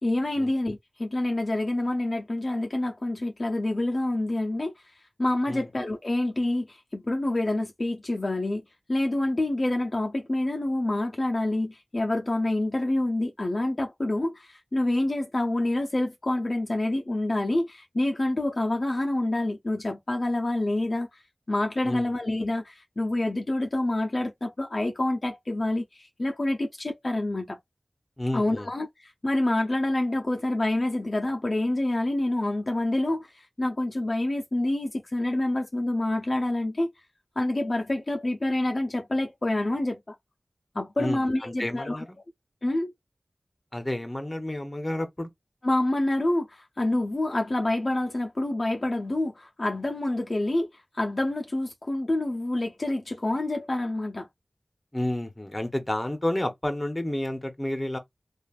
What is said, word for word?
ఏమైంది అని. ఇట్లా నిన్న జరిగిందమ్మా నిన్నటి నుంచి అందుకే నాకు కొంచెం ఇట్లాగా దిగులుగా ఉంది అంటే, మా అమ్మ హ్మ్. చెప్పారు. "ఏంటి ఇప్పుడు నువ్వేదైనా స్పీచ్ ఇవ్వాలి, లేదు అంటే ఇంకేదైనా టాపిక్ మీద నువ్వు మాట్లాడాలి, ఎవరితో అన్నా ఇంటర్వ్యూ ఉంది. అలాంటప్పుడు నువ్వేం చేస్తావు, నీలో సెల్ఫ్ కాన్ఫిడెన్స్ అనేది ఉండాలి. నీకంటూ ఒక అవగాహన ఉండాలి. నువ్వు చెప్పగలవా లేదా? హ్మ్. మాట్లాడగలవా లేదా? నువ్వు ఎదుటోడితో మాట్లాడుతున్నప్పుడు ఐ కాంటాక్ట్ ఇవ్వాలి." ఇలా కొన్ని టిప్స్ చెప్పారనమాట. హుహు. అవునమ్మా. మరి మాట్లాడాలంటే ఒక్కోసారి భయమేసిద్ది కదా! అప్పుడేం చేయాలి? నేను అంతమందిలో నాకు కొంచెం భయమేసింది. ఆరు వందల మెంబర్స్ ముందు మాట్లాడాలంటే, అందుకే పర్ఫెక్ట్‌గా ప్రిపేర్ అయినా కానీ చెప్పలేకపోయాను అని జెప్పా. అప్పుడు మా హుహు. అమ్మ ఏం అంటే చెప్పారు ఏమన్నారు? అంటే హ్మ్. అదే ఏమన్నారు మీ అమ్మగారప్పుడు? మా అమ్మన్నారు, ఆహ్, "నువ్వు అట్లా భయపడాల్సినప్పుడు భయపడొద్దు. అద్దం ముందుకెళ్ళి, అద్దంలో చూసుకుంటూ నువ్వు లెక్చర్ ఇచ్చుకో" అని చెప్పారనమాట. హుహు. అంటే దాంతోనే అప్పటినుండి మీ అంతట మీరిలా